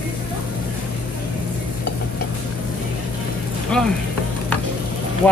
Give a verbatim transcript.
Ah.